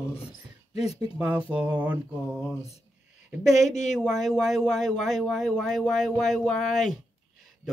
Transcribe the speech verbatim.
Please pick my phone calls. Baby, why, why, why, why, why, why, why, why, why?